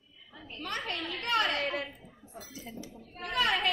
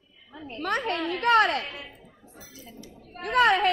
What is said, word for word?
Come on, Hayden, you got it. You got it, Hayden.